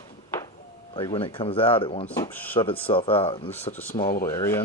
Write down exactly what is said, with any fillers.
like when it comes out, it wants to shove itself out, and there's such a small little area.